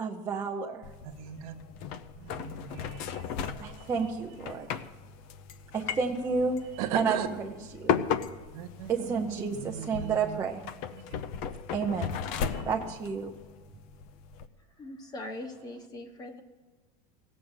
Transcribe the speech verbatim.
of valor. I thank you, Lord. I thank you and I praise you. It's in Jesus' name that I pray. Amen. Back to you. I'm sorry, Cece, for